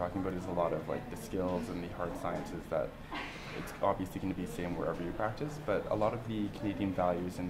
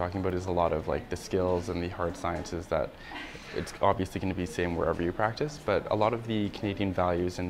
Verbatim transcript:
Talking about is a lot of like the skills and the hard sciences that it's obviously going to be the same wherever you practice, but a lot of the Canadian values and